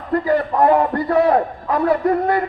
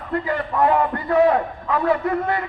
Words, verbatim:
থেকে পাওয়া বিজয় আমরা দিল্লির